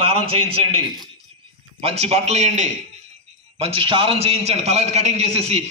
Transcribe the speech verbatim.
స్నానం చేయించండి, మంచి బట్టలు వేయండి, మంచి క్షారం చేయించండి, తల కటింగ్ చేసేసి